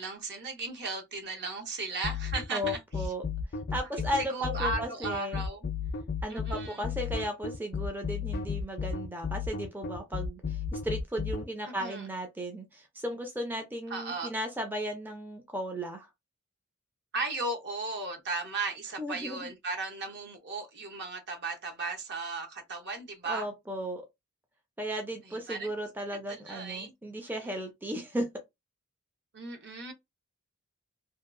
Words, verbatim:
lang sila naging healthy na lang sila. Opo. Tapos ano pa Siguro po kasi, araw-araw. ano pa po Mm. kasi kaya po siguro din hindi maganda kasi 'di po ba 'pag street food yung kinakain Mm. natin, gustong-gusto nating Oo. sinasabayan ng cola. Ay oo, tama isa pa yun parang namumuo yung mga taba-taba sa katawan 'di ba? Opo. Kaya din po Ay parang siguro talagang tuloy. ano, hindi siya healthy. Mm.